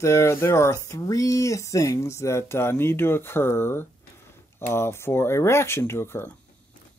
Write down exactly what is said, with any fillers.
there, there are three things that uh, need to occur uh, for a reaction to occur.